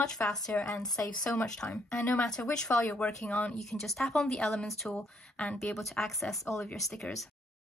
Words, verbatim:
much faster and save so much time. And no matter which file you're working on, you can just tap on the Elements tool and be able to access all of your stickers.